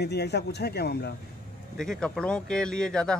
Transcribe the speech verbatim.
ऐसा कुछ है क्या मामला? देखिए, कपड़ों के लिए ज़्यादा